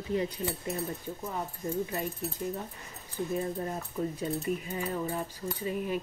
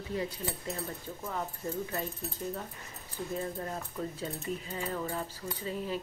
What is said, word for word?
बहुत ही अच्छे लगते हैं बच्चों को। आप ज़रूर ट्राई कीजिएगा। सुबह अगर आपको जल्दी है और आप सोच रहे हैं